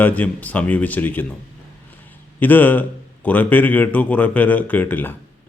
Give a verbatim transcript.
രാജ്യം സമീപിച്ചിരിക്കുന്നു. ഇത് കുറേ പേര് കേട്ടു, കുറേ പേര് കേട്ടില്ല.